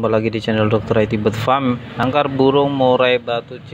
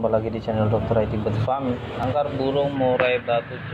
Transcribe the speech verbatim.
Kembali lagi di channel Dokter Iti Bird Farm. Angkar burung murai batu